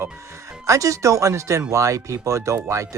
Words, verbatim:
I just don't understand why people don't like this.